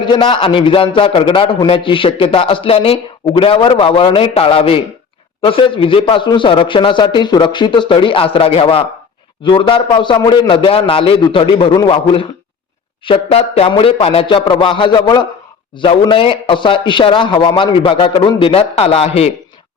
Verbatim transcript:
गर्जना आणि विजांचा कडकडाट होण्याची शक्यता असल्याने उघड्यावर वावरणे टाळावे। तसेच विजेपासून संरक्षणासाठी सुरक्षित स्थळी आसरा घ्यावा। जोरदार पावसामुळे नद्या नाले दुथडी भरून वाहू शकतात, त्यामुळे पाण्याच्या प्रवाहाजवळ जाऊ नये असा इशारा हवामान विभागाकडून देण्यात आला आहे।